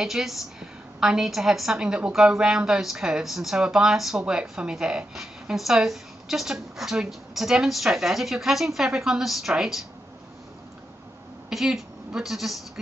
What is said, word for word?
edges, I need to have something that will go around those curves, and so a bias will work for me there. And so just to, to, to demonstrate that, if you're cutting fabric on the straight, if you were to just